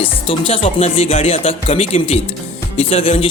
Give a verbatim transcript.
तुमच्या स्वप्नातली गाडी आता कमी किमतीत इचलकरंजी